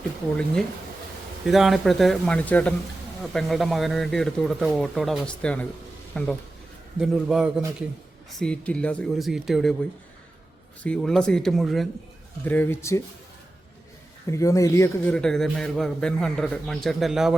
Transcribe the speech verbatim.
പൊളിഞ്ഞ് ഇതാണ് ഇപ്പോഴത്തെ മണിച്ചേട്ടൻ പെങ്ങളുടെ മകന് വേണ്ടി എടുത്തു കൊടുത്ത ഓട്ടോയുടെ അവസ്ഥയാണിത്. കണ്ടോ, ഇതിൻ്റെ ഉൾഭാഗമൊക്കെ നോക്കി, സീറ്റില്ല, ഒരു സീറ്റ് എവിടെയോ പോയി. സീ ഉള്ള സീറ്റ് മുഴുവൻ ദ്രവിച്ച് എനിക്ക് തോന്നുന്നു എലിയൊക്കെ കയറിയിട്ടാണ് ഇതേ മേൽഭാഗം. ബെൻ ഹൺഡ്രഡ് മണിച്ചേട്ടൻ്റെ എല്ലാ